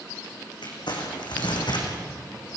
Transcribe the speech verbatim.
(no speech)